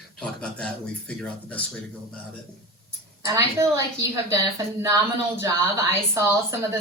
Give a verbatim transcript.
talk about that, and we figure out the best way to go about it. And I feel like you have done a phenomenal job. I saw some of the